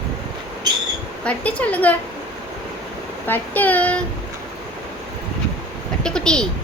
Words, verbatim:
பட்டு சொல்லுங்க. பட்டு பட்டுக்குட்டி.